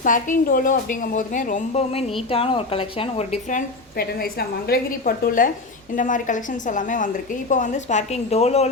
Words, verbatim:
Packing Dolo அப்படிங்கும் போதுமே ரொம்பவுமே நீட்டான ஒரு கலெக்ஷன். ஒரு டிஃப்ரெண்ட் பேட்டர்ன் வைஸில் மங்களகிரி பட்டுவில் இந்த மாதிரி கலெக்ஷன்ஸ் எல்லாமே வந்திருக்கு. இப்போ வந்து பேக்கிங் டோலோவில்